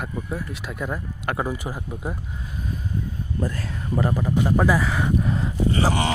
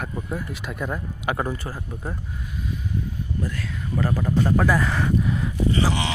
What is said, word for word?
ಹಾಕ್ಬೇಕು. ಇಷ್ಟು ಹಾಕ್ಯಾರ, ಆ ಕಡೆ ಒಂಚೂರು ಹಾಕ್ಬೇಕು. ಬರ್ರಿ ಬಡ ಬಡ ಬಡ ಬಡ ನಮ್ಮ